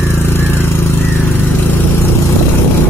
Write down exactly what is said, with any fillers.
(no speech)